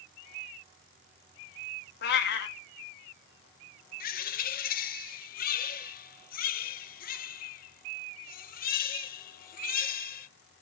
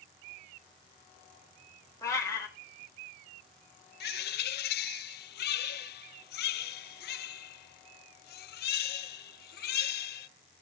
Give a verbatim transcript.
(no speech)